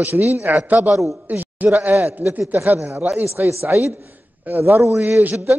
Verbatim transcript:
وعشرين اعتبروا إجراءات التي اتخذها الرئيس قيس سعيد ضرورية جدا